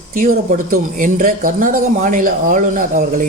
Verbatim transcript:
தீவிரப்படுத்தும் என்ற கர்நாடக மாநில ஆளுநர் அவர்களை